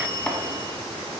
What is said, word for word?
(no speech)